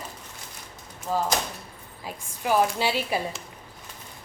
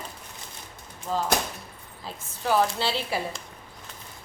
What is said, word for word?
Wow, extraordinary color.